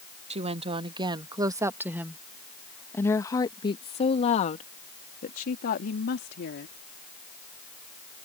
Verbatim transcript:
she went on again, close up to him, and her heart beat so loud that she thought he must hear it.